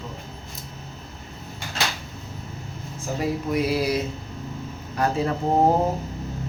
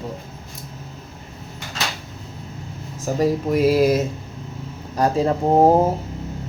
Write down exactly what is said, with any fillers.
Sabay po eh, atin na po